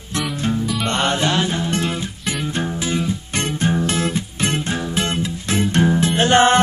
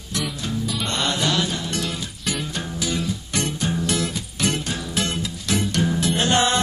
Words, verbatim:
Bahala na. La la.